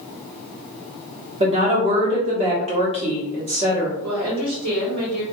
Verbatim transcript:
But not a word at the back door key, et cetera. Well, I understand, my dear